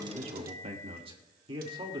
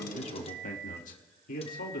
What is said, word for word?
habitual banknotes. He had sold